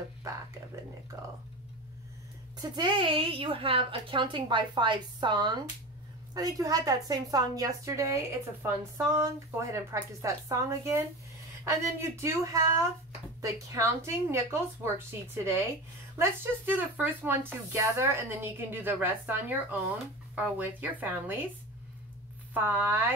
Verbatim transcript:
the back of the nickel. Today you have a Counting by Five song. I think you had that same song yesterday. It's a fun song. Go ahead and practice that song again. And then you do have the Counting Nickels worksheet today. Let's just do the first one together, and then you can do the rest on your own or with your families. Five.